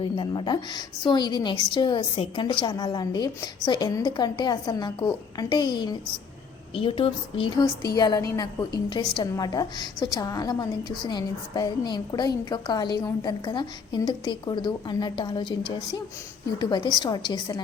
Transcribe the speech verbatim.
పోయిందనమాట. So ఇది next second channel అండి. So ఎందుకంటే అసలు నాకు అంటే ఈ యూట్యూబ్ వీడియోస్ తీయాలని నాకు ఇంట్రెస్ట్ అనమాట. సో చాలామందిని చూసి నేను ఇన్స్పైర్, నేను కూడా ఇంట్లో ఖాళీగా ఉంటాను కదా, ఎందుకు తీయకూడదు అన్నట్టు ఆలోచించేసి యూట్యూబ్ అయితే స్టార్ట్ చేస్తాను.